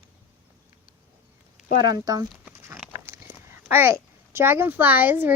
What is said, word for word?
Alright, dragonflies.